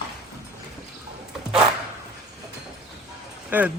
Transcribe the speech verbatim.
Evet.